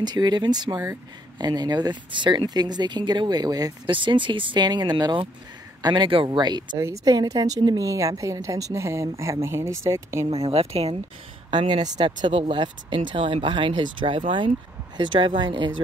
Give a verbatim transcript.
intuitive and smart, and they know the certain things they can get away with. So since he's standing in the middle, I'm gonna go right. So he's paying attention to me, I'm paying attention to him. I have my handy stick in my left hand. I'm gonna step to the left until I'm behind his drive line. His drive line is